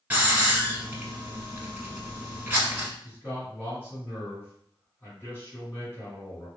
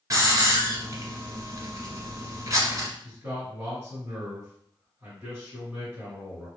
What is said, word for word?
She's got lots of nerve. I guess she'll make out all right.